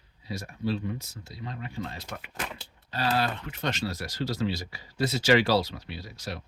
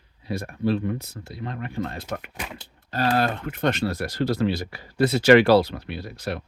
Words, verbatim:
his movements that you might recognise. But uh, which version is this? Who does the music? This is Jerry Goldsmith music, so